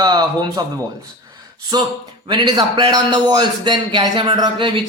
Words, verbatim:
homes of the walls. So when it is applied on the walls, then calcium hydroxide, which